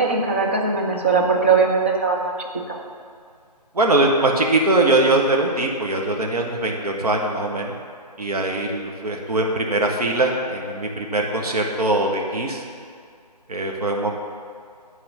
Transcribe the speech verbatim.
en Caracas, en Venezuela? Porque obviamente estabas más chiquito. Bueno, de más chiquito yo, yo era un tipo, yo, yo tenía unos veintiocho años más o menos, y ahí estuve en primera fila en mi primer concierto de Kiss, que fue un